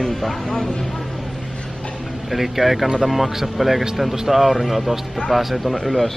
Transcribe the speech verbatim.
Eli ei kannata maksaa pelkästään tuosta auringonotosta, että pääsee tuonne ylös.